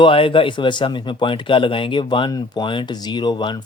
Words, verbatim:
तो आएगा इस वजह से हम इसमें पॉइंट क्या लगाएंगे वन पॉइंट ज़ीरो वन